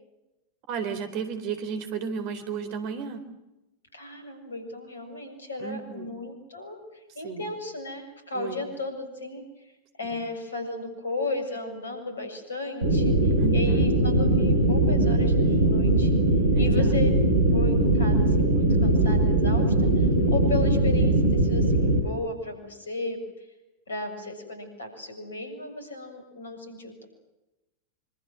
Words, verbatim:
Olha, já teve dia que a gente foi dormir umas duas da manhã. Caramba, então realmente era Uhum. muito Sim, intenso, né, ficar o dia muito. todo, assim, eh, Sim. fazendo coisa, andando bastante, e aí Uhum. só dormir poucas horas de noite. E Exato. você chegou em casa, assim, muito cansada, exausta, ou pela experiência ter sido, assim, boa pra você, pra você se conectar consigo mesma, você não não sentiu tanto?